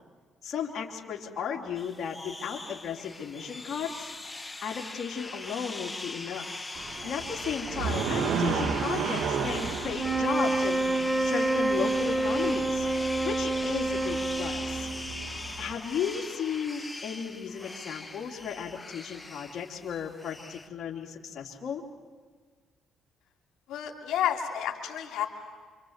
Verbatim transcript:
Some experts argue that without aggressive emission cuts, adaptation alone won't be enough. And at the same time, adaptation projects can create jobs and strengthen local economies, which is a big plus. Have you seen any recent examples where adaptation projects were particularly successful? Well, yes, I actually have.